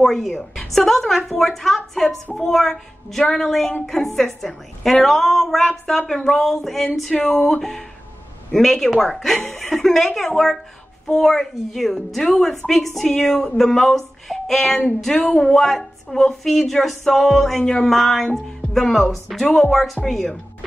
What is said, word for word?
for you. So those are my four top tips for journaling consistently. And it all wraps up and rolls into make it work. Make it work for you. Do what speaks to you the most and do what will feed your soul and your mind the most. Do what works for you.